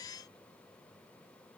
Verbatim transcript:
(no speech)